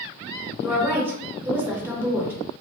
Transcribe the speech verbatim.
You are right. It was left on board.